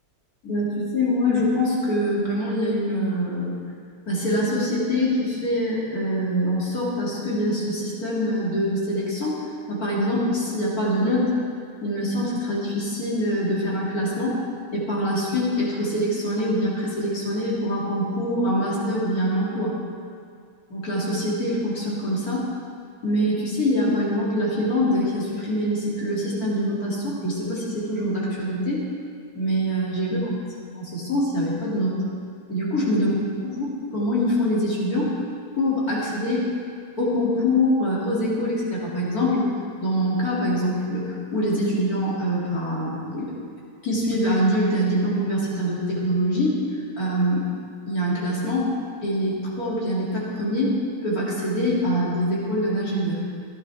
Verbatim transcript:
Bah, tu sais, moi, je pense que vraiment, il y a une. euh, bah, c'est la société qui fait euh, en sorte à ce qu'il y ait ce système de sélection. Bah, par exemple, s'il n'y a pas de notes, il me semble que ce sera difficile de faire un classement et par la suite être sélectionné ou bien présélectionné pour un concours, un master ou bien un emploi. Donc la société, elle fonctionne comme ça. Mais tu sais, il y a par exemple la Finlande qui a supprimé le sy- le système de notation. Je ne sais pas si c'est toujours d'actualité, mais euh, j'ai vu en ce sens, il n'y avait pas de notes. Et du coup, je me demande toujours comment ils font les étudiants pour accéder aux concours, euh, aux écoles, et cetera. Par exemple, dans mon cas, par exemple, où les étudiants euh, enfin, qui suivent un D U T, un diplôme universitaire de technologie, euh, il y a un classement et les trois ou bien les quatre premiers peuvent accéder à des écoles d'ingénieurs.